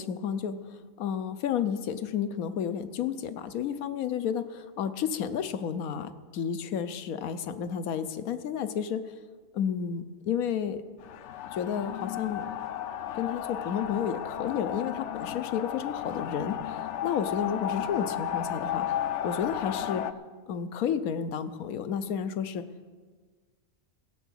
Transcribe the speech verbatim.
情况就，嗯，非常理解，就是你可能会有点纠结吧。就一方面就觉得，呃，之前的时候那的确是，哎，想跟他在一起，但现在其实，嗯，因为觉得好像跟他做普通朋友也可以了，因为他本身是一个非常好的人。那我觉得如果是这种情况下的话，我觉得还是，嗯，可以跟人当朋友。那虽然说是